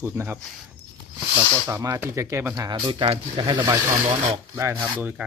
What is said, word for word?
สุดนะครับเราก็สามารถที่จะแก้ปัญหาโดยการที่จะให้ระบายความร้อนออกได้นะครับโดยการ